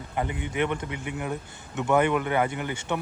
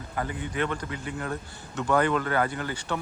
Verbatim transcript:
അല്ലെങ്കിൽ ഇതേപോലത്തെ ബിൽഡിങ്ങുകൾ ദുബായ് പോലുള്ള രാജ്യങ്ങളിൽ ഇഷ്ടം